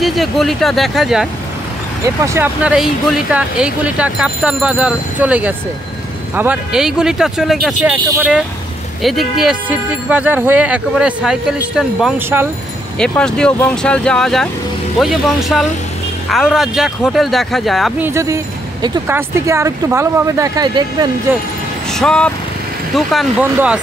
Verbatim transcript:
যে গলিটা দেখা যায় এপাশে আপনার এই গলিটা এই গলিটা কাপ্তান বাজার চলে গেছে, আবার এই গলিটা চলে গেছে একেবারে এদিক দিয়ে সিদ্দিক বাজার হয়ে একেবারে সাইকেল স্ট্যান্ড বংশাল, এপাশ দিয়েও বংশাল যাওয়া যায়। ওই যে বংশাল আল রাজ্জাক হোটেল দেখা যায়। আপনি যদি একটু কাছ থেকে আর একটু ভালোভাবে দেখায় দেখবেন যে সব দোকান বন্ধ আছে।